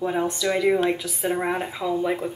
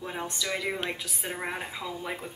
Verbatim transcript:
what else do I do? Like just sit around at home like with